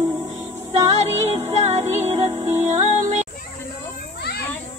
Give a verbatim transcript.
सारी सारी रतियां में।